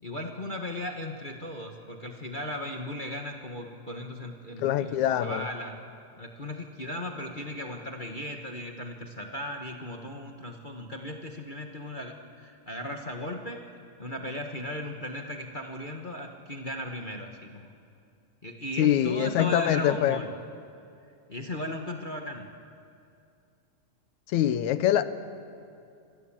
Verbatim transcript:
Igual que una pelea entre todos, porque al final a Majin Buu le ganan como poniéndose en, Con las en, en Genkidama. bala. Es una Genkidama, pero tiene que aguantar Vegeta, tiene que estar meter Satan, y hay como todo un trasfondo. En cambio este es simplemente una, agarrarse a golpe, una pelea final en un planeta que está muriendo, a quien gana primero, así como. Y, y Sí, todo eso de exactamente, Dragon fue. Ball. Y ese igual lo encuentro bacán. Sí, es que la,